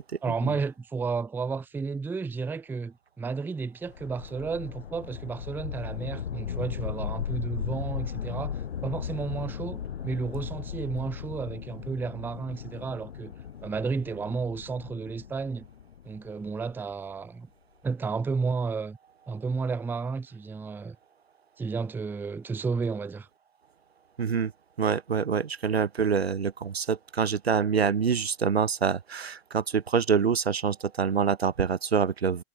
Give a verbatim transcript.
Alors moi, je- pour, euh, pour avoir fait les deux, je dirais que Madrid est pire que Barcelone. Pourquoi? Parce que Barcelone, tu as la mer, donc tu vois, tu vas avoir un peu de vent, et cetera. Pas forcément moins chaud, mais le ressenti est moins chaud avec un peu l'air marin, et cetera. Alors que bah, Madrid, tu es vraiment au centre de l'Espagne. Donc euh, bon, là, tu as, un peu moins, euh, un peu moins l'air marin qui vient, euh, qui vient te, te sauver, on va dire. Mhm. Ouais, ouais, ouais, je connais un peu le, le concept. Quand j'étais à Miami, justement, ça, quand tu es proche de l'eau, ça change totalement la température avec le